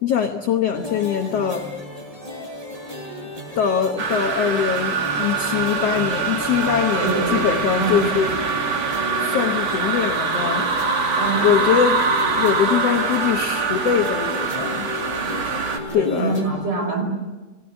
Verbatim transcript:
你想从两千年到到到二零一七一八年，一七一八年基本上就是算是顶点了吧。嗯，我觉得有的地方估计十倍都有吧，对吧？